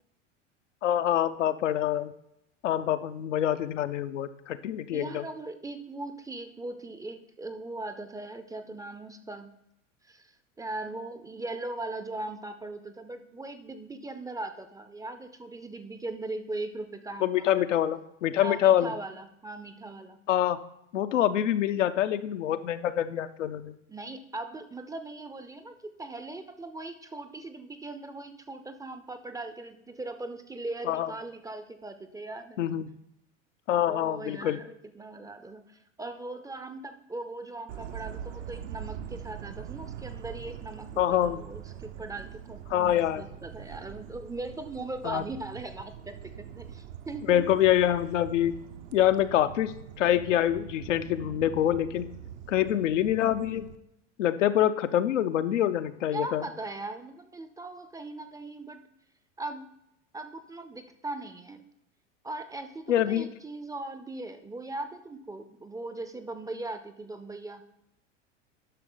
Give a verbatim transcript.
हाँ हाँ, आम पापड़, हाँ। आम पापड़ मजा आती थी खाने में, बहुत खट्टी मीठी यार एकदम। और एक वो थी एक वो थी एक वो आता था यार, क्या तो नाम है उसका यार, वो येलो वाला जो आम पापड़ होता था, बट वो एक डिब्बी के अंदर आता था, याद है? छोटी सी डिब्बी के अंदर एक वो एक रुपए का वो आम मीठा पापड़। मीठा वाला, मीठा हाँ मीठा मीठा वाला। वाला, हाँ मीठा वाला। हाँ, वो तो अभी भी मिल जाता है, लेकिन बहुत महंगा कर दिया अब तो उन्होंने। नहीं अब मतलब मैं ये बोल रही हूँ ना कि पहले मतलब वो एक छोटी सी डिब्बी के अंदर वो एक छोटा सा आम पापड़ डाल के देती थी, फिर अपन उसकी लेयर हाँ हाँ। निकाल निकाल के खाते थे, याद है? हम्म हम्म, हाँ हाँ ओ बिल्कुल। यार कितना मजा आता था। और वो तो आम टप वो जो आम पापड़ आता था वो तो एक नमक के साथ आता था ना, उसके अंदर ही एक नमक हाँ होता था, हाँ। वो उसके ऊपर डाल के खाओ, क्या हाँ मस्त यार। लगता था यार। तो मेरे तो मुंह में हाँ, पानी आ रहा है बात करते करते। मेरे को भी यार, मतलब अभी, यार मैं काफी ट्राई किया रिसेंटली ढूंढने को, लेकिन कहीं पे मिल ही नहीं रहा अभी ये। लगता है पूरा खत्म ही हो गया, बंद ही हो गया लगता है क्या जैसा। पता यार, मतलब मिलता होगा कहीं ना कहीं, बट अब अब उतना दिखता नहीं है। और ऐसी तो यार पता है अभी। एक चीज और भी है, वो याद है तुमको? वो जैसे बम्बैया आती थी, बम्बैया।